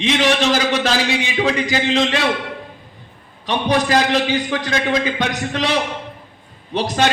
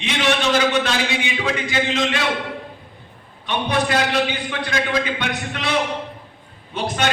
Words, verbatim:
ఈ రోజు వరకు దాని మీద ఎటువంటి చర్యలు లేవు. కంపోస్ట్ యార్డ్లో తీసుకొచ్చినటువంటి పరిస్థితిలో ఒకసారి